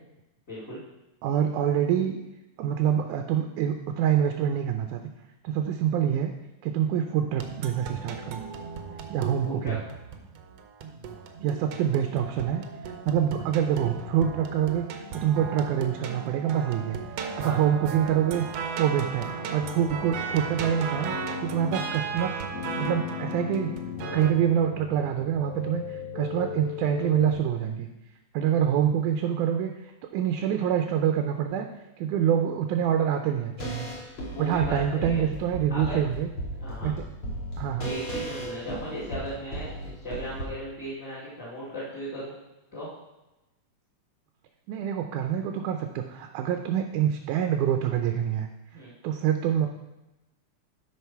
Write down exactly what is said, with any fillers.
बिल्कुल। और ऑलरेडी मतलब अ, तुम ए उतना इन्वेस्टमेंट नहीं करना चाहते, तो सबसे सिंपल ये है कि तुम कोई फूड ट्रक बिज़नेस स्टार्ट करो या होम ओके। कुकिंग। यह सबसे बेस्ट ऑप्शन है। मतलब अगर देखो फ्रूट ट्रक करोगे तो तुमको ट्रक अरेंज करना पड़ेगा, बस यही है। अगर होम कुकिंग करोगे तो बेस्ट है। और फूड फूड फूड ट्रक वाले में क्या है कि तुम्हारे पास कस्टमर, मतलब ऐसा है कि कहीं पे भी अपना ट्रक लगा दोगे ना, वहाँ पे तुम्हें कस्टमर इंस्टेंटली मिलना शुरू हो जाएंगे। बट अगर होम कुकिंग शुरू करोगे तो इनिशियली थोड़ा स्ट्रगल करना पड़ता है, क्योंकि लोग उतने ऑर्डर आते नहीं हैं। बट हाँ, टाइम टू टाइम जैसे तो है रिव्यू अगर चाहिए हाँ, वैसे। हाँ हाँ। एक चीज़ मैं बोलना चाहूँगा, जैसे अगर मैं इंस्टाग्राम वगैरह पे पेज बना के प्रमोट करते हुए करूँ तो। नहीं देखो, करने को तो कर सकते हो। अगर तुम्हें इंस्टेंट ग्रोथ अगर देखनी है हम्म। तो फिर तुम